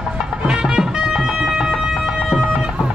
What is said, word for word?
(no speech)